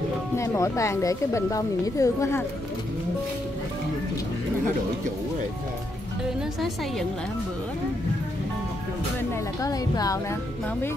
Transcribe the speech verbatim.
Này mỗi bàn để cái bình bông nhìn dễ thương quá ha. Nó đổi chủ rồi sao? Ừ, nó sẽ xây dựng lại hôm bữa đó. Bên này là có ly vào nè, mà không biết